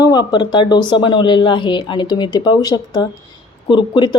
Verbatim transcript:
न वापरता डोसा बनवलेला आहे आणि तुम्ही ते पाहू शकता. कुरकुरीत